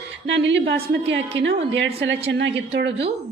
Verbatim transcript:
ನಾನಿಲ್ಲಿ ಬಾಸ್ಮತಿ ಅಕ್ಕಿನ ಒಂದು ಎರಡು ಸಲ ಚೆನ್ನಾಗಿ ತೊಳೆದು